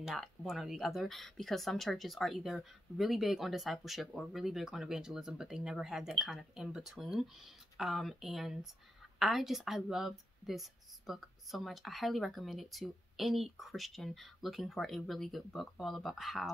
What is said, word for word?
not one or the other, because some churches are either really big on discipleship or really big on evangelism, but they never have that kind of in between. Um, and I just, I loved this book so much. I highly recommend it to any Christian looking for a really good book all about how